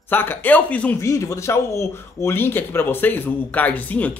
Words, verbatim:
Saca? Eu fiz um vídeo, vou deixar o, o link aqui pra vocês, o cardzinho aqui.